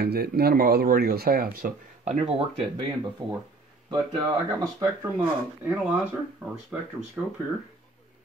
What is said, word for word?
that none of my other radios have. So I never worked that band before. But uh, I got my Spektrum uh, analyzer or Spektrum scope here.